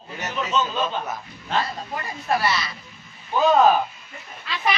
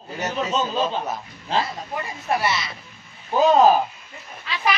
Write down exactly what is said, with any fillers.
Ini berbong lo, Pak. Hah? Kok udah bisa, Pak? Oh. Asa